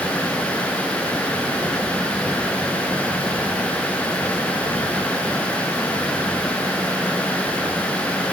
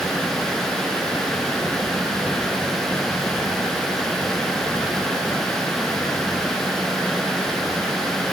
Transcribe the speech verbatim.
(no speech)